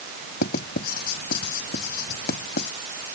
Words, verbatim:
(no speech)